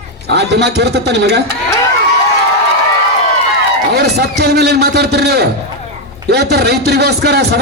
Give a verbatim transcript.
ಆ ದಿಮಾಕ್ ಇರ್ತತ್ತ ನಿಮಗ? ಅವ್ರ ಸತ್ಯದ ಮೇಲೆ ಮಾತಾಡ್ತೀರಿ ನೀವು. ಹೇಳ್ತಾರ ರೈತರಿಗೋಸ್ಕರ